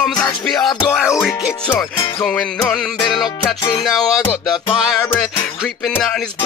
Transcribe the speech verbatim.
I speak, I've got a wicked son. It's going on, better not catch me now. I got the fire breath creeping out in his